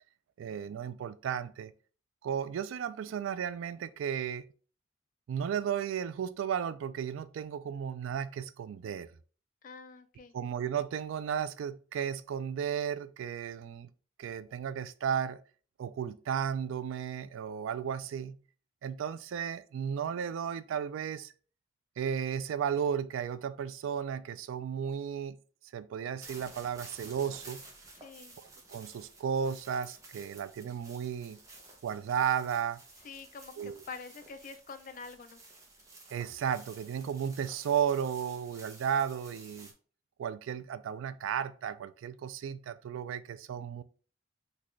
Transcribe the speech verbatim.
eh, no importante. Co- yo soy una persona realmente que no le doy el justo valor porque yo no tengo como nada que esconder. Ah, okey. Como yo no tengo nada que, que esconder, que, mm, que tenga que estar ocultándome o algo así, entonces no le doy tal vez eh, ese valor que hay otras personas que son muy, se podría decir la palabra celoso Sí, con sus cosas, que la tienen muy guardada. sí, como que parece que sí esconden algo, ¿no? Exacto, que tienen como un tesoro guardado y cualquier, hasta una carta, cualquier cosita, tú lo ves que son mu-